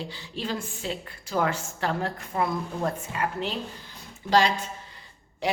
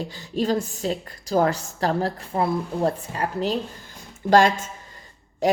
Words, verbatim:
even sick to our stomach from what's happening. But